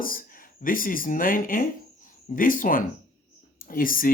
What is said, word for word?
This is nine A. This one is